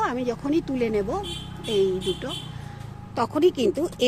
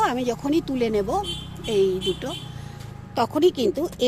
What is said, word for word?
আমি যখনই তুলে নেব এই দুটো তখনই কিন্তু